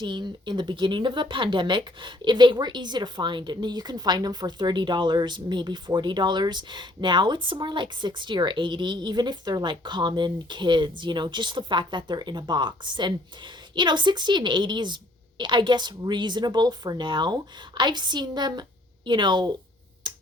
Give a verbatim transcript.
in the beginning of the pandemic, they were easy to find. And you can find them for thirty dollars, maybe forty dollars. Now it's somewhere like sixty or eighty, even if they're like common kids, you know, just the fact that they're in a box. And, you know, sixty and eighty is, I guess, reasonable for now. I've seen them, you know,